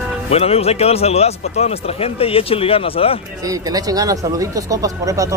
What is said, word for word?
Bueno amigos, hay que dar el saludazo para toda nuestra gente y échenle ganas, ¿verdad? Sí, que le echen ganas, saluditos compas por ahí para todos.